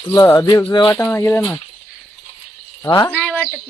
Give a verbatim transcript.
तुला अभिप्राय वाटाणा गेला ना? हा नाही वाटत.